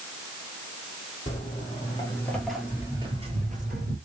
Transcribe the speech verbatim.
(no speech)